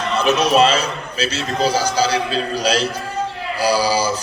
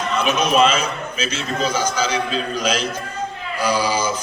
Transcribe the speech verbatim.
I don't know why. Maybe because I started really late. Uh,